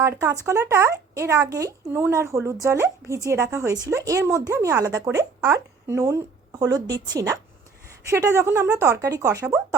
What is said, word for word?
আর কাঁচকলাটা এর আগেই নুন আর হলুদ জলে ভিজিয়ে রাখা হয়েছিল, এর মধ্যে আমি আলাদা করে আর নুন হলুদ দিচ্ছি না। সেটা যখন আমরা তরকারি কষাবো